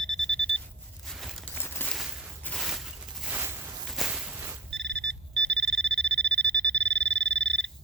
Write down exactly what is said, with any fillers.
(no speech)